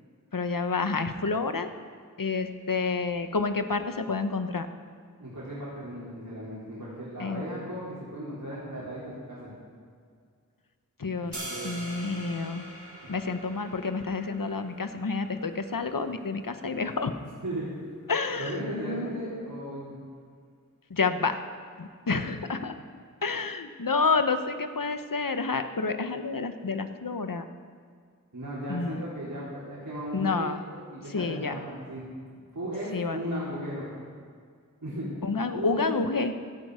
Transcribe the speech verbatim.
Pero ya baja, ¿es flora? Este, ¿cómo en qué parte se puede encontrar? En cualquier parte del mundo, sinceramente. En cualquier lado. Es En, algo que se puede encontrar hasta al ladito de tu casa. Dios mío. Me siento mal porque me estás diciendo al lado de mi casa. Imagínate, estoy que salgo mi- de mi casa y veo. Sí. ¿Lo ves literalmente o Ya va. No, no sé qué puede ser, ajá, pero es algo de la, de la flora. no? Ya Mm, siento que ya fue- has quemado mucho no, tiempo y ya sabes sí, ya. más. Sí. Fu- es Sí, bueno. un agujero. Un, agu- un agujé.